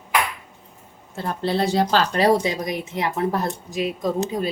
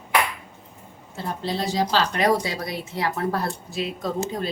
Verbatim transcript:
तर आपल्याला ज्या पाकळ्या होत आहे बघा, इथे आपण भाज जे करून ठेवले